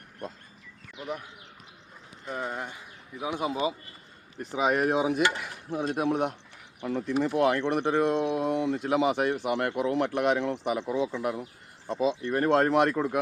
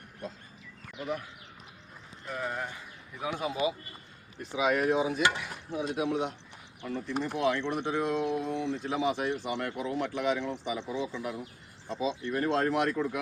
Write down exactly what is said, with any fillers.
അപ്പോൾ ഇതാണ് സംഭവം. ഇസ്രായേൽ ഓറഞ്ച് എന്ന് പറഞ്ഞിട്ട് നമ്മളിതാ മണ്ണുത്തിന്ന് ഇപ്പോൾ വാങ്ങിക്കൊടുത്തിട്ടൊരു ഒന്നിച്ചില്ല മാസമായി. സമയക്കുറവും മറ്റുള്ള കാര്യങ്ങളും സ്ഥലക്കുറവും ഒക്കെ ഉണ്ടായിരുന്നു. അപ്പോൾ ഇവന് വഴി മാറി കൊടുക്കുക.